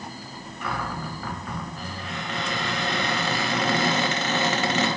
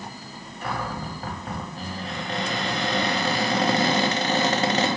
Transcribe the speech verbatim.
(no speech)